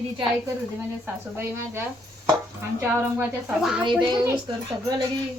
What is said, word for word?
तिची आई करत होती म्हणजे सासूबाई माझ्या आमच्या औरंगाबादच्या सासूबाई ते ऊस तर सगळं लगी